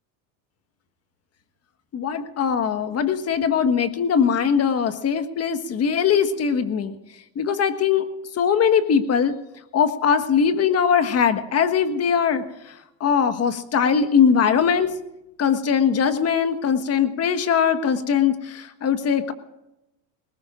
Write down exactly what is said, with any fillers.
What uh, what you said about making the mind a safe place really stay with me, because I think so many people of us live in our head as if they are uh, hostile environments, constant judgment, constant pressure, constant, I would say,